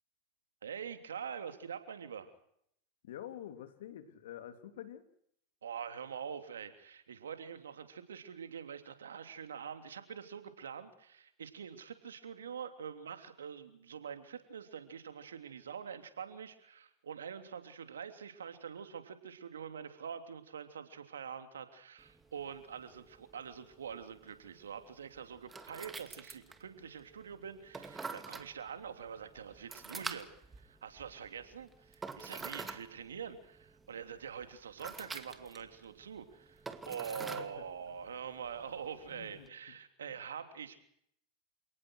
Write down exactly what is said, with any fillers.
Hey Karl, was geht ab, mein Lieber? Jo, was geht? Äh, alles gut bei dir? Oh, hör mal auf, ey. Ich wollte eben noch ins Fitnessstudio gehen, weil ich dachte, ah, schöner Abend. Ich habe mir das so geplant. Ich gehe ins Fitnessstudio, äh, mach äh, so meinen Fitness, dann gehe ich noch mal schön in die Sauna, entspann mich und einundzwanzig Uhr dreißig fahre ich dann los vom Fitnessstudio, hole meine Frau ab, die um zweiundzwanzig Uhr Feierabend hat und alle sind froh, alle sind froh, alle sind glücklich. So, hab das extra so gepeilt, dass ich pünktlich im Studio bin. Dann komme ich da an, auf einmal sagt er, was willst denn du hier? Hast du was vergessen? Ich sag, nee, ich will trainieren. Und er sagt, ja, heute ist doch Sonntag, wir machen um neunzehn Uhr zu. Oh, hör mal auf, ey. Ey, hab ich.